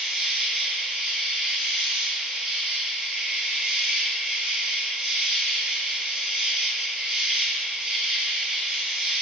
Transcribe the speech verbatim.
(no speech)